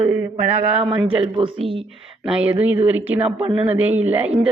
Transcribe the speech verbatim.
மிளகா மஞ்சள் பூசி நான் எதுவும் இது வரைக்கும் நான் பண்ணினதே இல்லை. இந்த